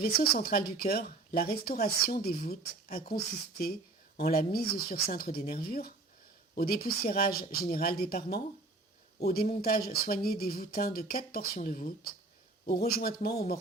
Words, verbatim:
Vaisseau central du cœur, la restauration des voûtes a consisté en la mise sur cintre des nervures, au dépoussiérage général des parements, au démontage soigné des voûtins de quatre portions de voûte, au rejointement aux morceaux